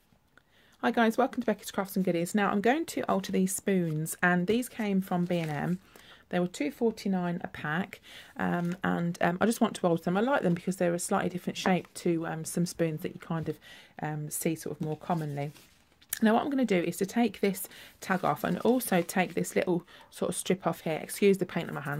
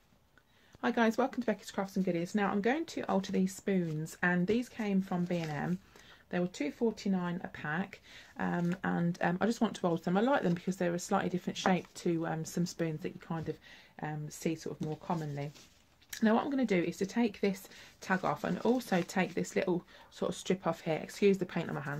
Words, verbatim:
Hi guys, welcome to Becky's Crafts and Goodies. Now I'm going to alter these spoons, and these came from B and M. They were two forty-nine a pack, um, and um, I just want to alter them. I like them because they're a slightly different shape to um, some spoons that you kind of um, see sort of more commonly. Now what I'm going to do is to take this tag off and also take this little sort of strip off here. Excuse the paint on my hand.